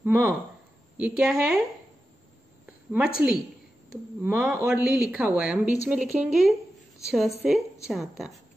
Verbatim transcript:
म, ये क्या है? मछली। तो म और ली लिखा हुआ है, हम बीच में लिखेंगे छ से चाहता।